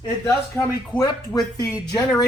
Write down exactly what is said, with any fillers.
It does come equipped with the generation